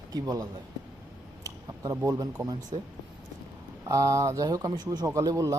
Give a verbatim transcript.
কি বলা যায় আপনারা বলবেন কমেন্টসে। যাই হোক, আমি শুধু সকালে বললাম